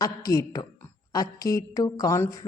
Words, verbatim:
ಅಕ್ಕಿ ಹಿಟ್ಟು ಅಕ್ಕಿ ಹಿಟ್ಟು ಕಾರ್ನ್ಫ್ಲೋ